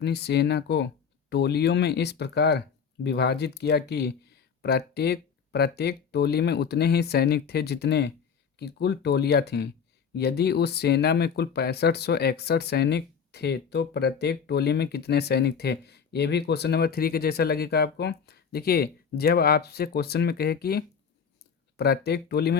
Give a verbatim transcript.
अपनी सेना को टोलियों में इस प्रकार विभाजित किया कि प्रत्येक प्रत्येक टोली में उतने ही सैनिक थे जितने की कुल टोलियां थीं। यदि उस सेना में कुल पैंसठ सौ इकसठ सैनिक थे तो प्रत्येक टोली में कितने सैनिक थे। ये भी क्वेश्चन नंबर थ्री के जैसा लगेगा आपको। देखिए, जब आपसे क्वेश्चन में कहे कि प्रत्येक टोली में